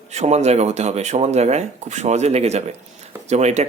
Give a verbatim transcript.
সমান জায়গা হতে হবে, সমান জায়গায় খুব সহজে লেগে যাবে। যেমন এটা